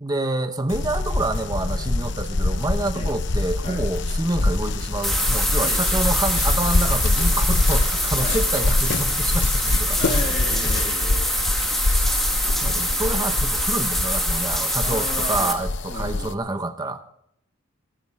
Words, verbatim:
で、そのメジャーなところはね、もうあの、新聞載ったりするけど、マイナーなところって、ほぼ水面下動いてしまう。もう、要は社長の頭の中と銀行と、あの、接待が始まってしまったりとか。そういう話結構来るんですよね、社長とか、えっと、会長と仲良かったら。